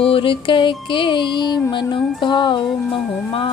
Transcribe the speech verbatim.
और कैकेयी मनु भाव मोह